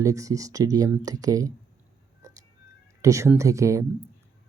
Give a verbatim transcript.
Galaxy stadium থেকে station থেকে